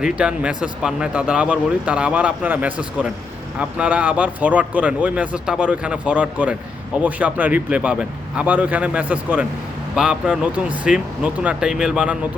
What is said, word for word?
Return message পান নাই তাদের আবার বলি, তারা আবার আপনারা মেসেজ করেন, আপনারা আবার ফরওয়ার্ড করেন, ওই মেসেজটা আবার ওইখানে ফরওয়ার্ড করেন, অবশ্যই আপনারা রিপ্লাই পাবেন। আবার ওইখানে মেসেজ করেন, বা আপনারা নতুন সিম নতুন একটা ইমেল বানান, নতুন